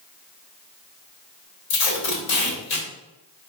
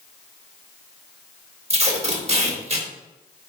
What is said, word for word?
(no speech)